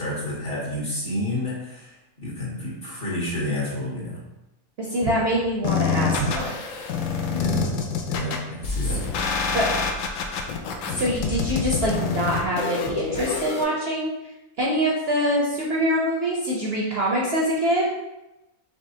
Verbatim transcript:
starts with have you seen, you can be pretty sure the answer will be no. But see, that made me want to ask her. See that? But, so you, did you just like not have any interest in watching any of the superhero movies? Did you read comics as a kid?